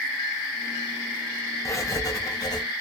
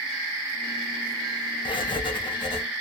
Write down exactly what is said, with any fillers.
(no speech)